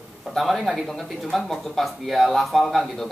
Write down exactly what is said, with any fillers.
Pertama dia nggak gitu ngerti, cuman waktu pas dia lafalkan gitu